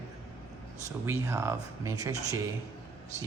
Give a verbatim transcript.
So we have matrix J